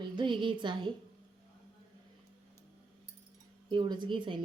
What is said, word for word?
दही घ्यायचं आहे, एवढंच घ्यायचं आहे.